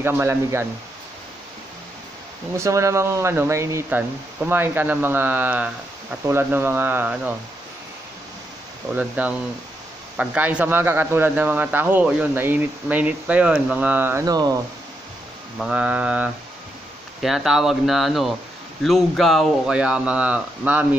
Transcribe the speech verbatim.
Hindi ka malamigan. Kung gusto mo namang ano, mainitan, kumain ka ng mga katulad ng mga ano, tulad ng pagkain sa maga, katulad ng mga taho, yun, mainit, mainit pa yun, mga ano, mga tinatawag na ano, lugaw o kaya mga mami.